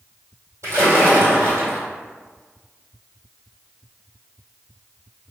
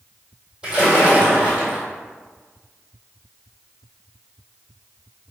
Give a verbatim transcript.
(no speech)